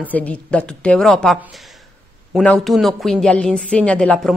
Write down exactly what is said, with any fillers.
di, da tutta Europa. Un autunno quindi all'insegna della promozione